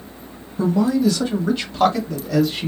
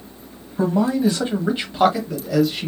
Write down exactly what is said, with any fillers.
Her mind is such a rich pocket that as she